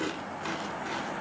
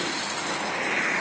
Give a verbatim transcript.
(no speech)